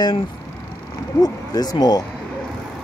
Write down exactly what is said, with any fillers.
And whoop, there's more.